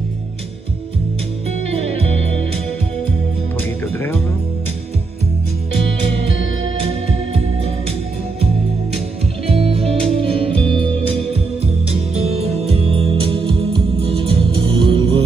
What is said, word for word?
Un poquito de triángulo.